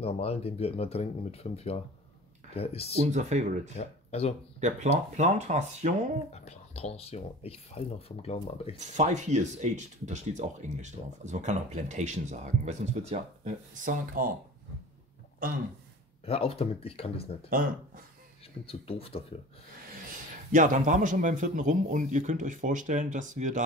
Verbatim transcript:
normalen, den wir immer trinken mit fünf Jahren. Der ist unser Favorite. Ja, also der Pla Plantation. Plantation. Ich fall noch vom Glauben, aber echt. Five years aged, da steht es auch Englisch drauf. Also man kann auch Plantation sagen, weil sonst wird es ja äh, cinq ans. Ah. Hör auf damit, ich kann das nicht. Ah. Ich bin zu doof dafür. Ja, dann waren wir schon beim vierten Rum und ihr könnt euch vorstellen, dass wir da